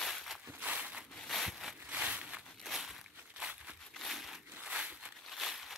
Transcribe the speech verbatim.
(no speech)